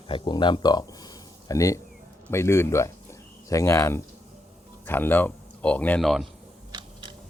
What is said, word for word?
ไขควงด้ามตอกอันนี้ไม่ลื่นด้วยใช้งานขันแล้วออกแน่นอน